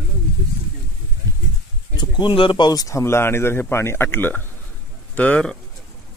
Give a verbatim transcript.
चुकून जर पाऊस थांबला आणि जर हे पाणी आटलं तर